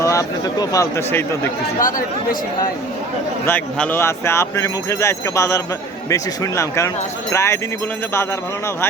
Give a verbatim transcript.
আপনি তো কোপাল, তো সেই তো দেখতেছি বাজার একটু বেশি ভাই। যাক ভালো আছে, আপনার মুখে যে আজকে বাজার বেশি শুনলাম, কারণ প্রায় দিনই বলেন যে বাজার ভালো না ভাই।